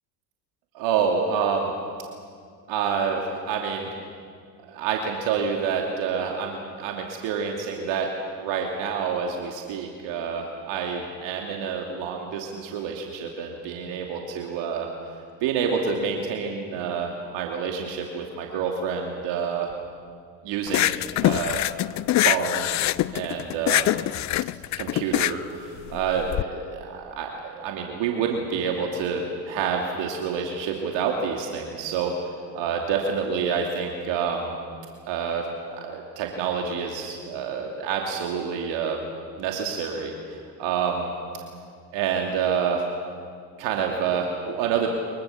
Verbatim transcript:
Oh, um, uh, I mean, I can tell you that, uh, I'm I'm experiencing that right now as we speak. Uh, I am in a long distance relationship and being able to, uh, being able to maintain, uh, my relationship with my girlfriend, uh, using, uh, phone and, uh, computer, uh, I I mean, we wouldn't be able to have this relationship without these things. So, uh, definitely, I think, um, uh, technology is, uh, absolutely, um, necessary. Um, and, uh, kind of, uh, another